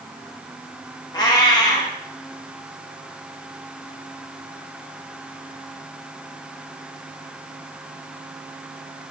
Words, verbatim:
(no speech)